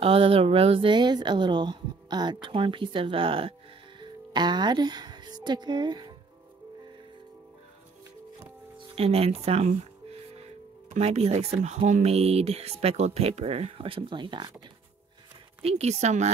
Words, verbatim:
Oh, the little roses, a little uh, torn piece of uh, ad sticker. And then some, might be like some homemade speckled paper or something like that. Thank you so much.